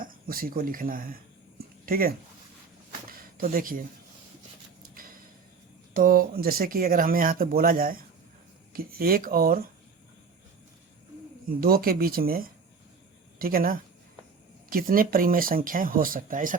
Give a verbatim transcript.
उसी को लिखना है, ठीक है। तो देखिए, तो जैसे कि अगर हमें यहाँ पे बोला जाए कि एक और दो के बीच में, ठीक है ना, कितने परिमेय संख्याएं हो सकता है, ऐसा